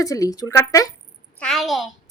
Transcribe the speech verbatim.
ছিলি চুল কাটতে?